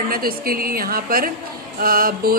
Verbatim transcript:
करना है तो इसके लिए यहाँ पर